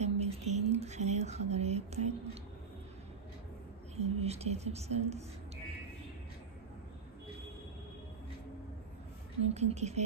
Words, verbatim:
مكملين الخلايا الخضرية بتاعتنا الفيجيتاتيف سيلز. ممكن كفاية